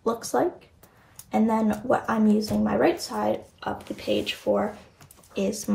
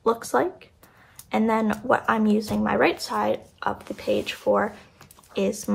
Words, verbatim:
looks like. And then what I'm using my right side of the page for is